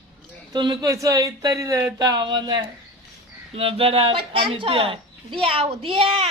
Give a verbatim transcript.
তুমি কইছো ইত্যাদি তা মানে বেড়া আমি দিয়া দিয়া দিয়া